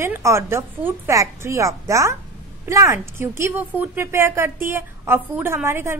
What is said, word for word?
और the food factory of the plant, क्योंकि वो फूड प्रिपेयर करती है और फूड हमारे घर